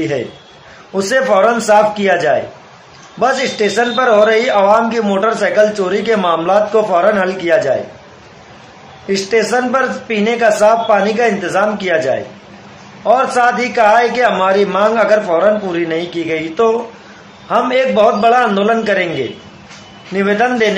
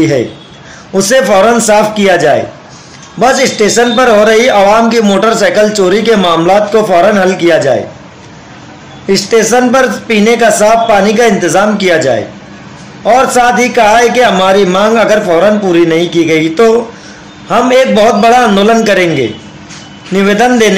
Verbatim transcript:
है उसे फौरन साफ किया जाए। बस स्टेशन पर हो रही आवाम की मोटरसाइकिल चोरी के मामलात को फौरन हल किया जाए। स्टेशन पर पीने का साफ पानी का इंतज़ाम किया जाए और साथ ही कहा है कि हमारी मांग अगर फौरन पूरी नहीं की गई तो हम एक बहुत बड़ा आंदोलन करेंगे। निवेदन देने